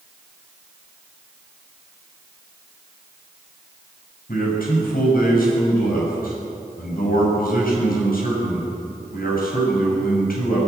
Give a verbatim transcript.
We have two full days' food left, and though our position is uncertain, we are certainly within two hours.